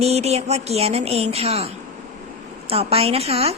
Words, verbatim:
นี่เรียกว่าเกียร์นั่นเองค่ะต่อไปนะคะ